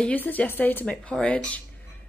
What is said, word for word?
I used this yesterday to make porridge.